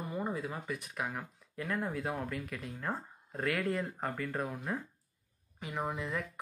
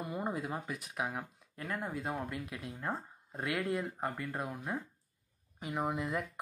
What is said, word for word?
மூணு விதமாக பிரிச்சிருக்காங்க. என்னென்ன விதம் அப்படின்னு கேட்டிங்கன்னா, ரேடியல் அப்படின்ற ஒன்று, இன்னொன்று இதை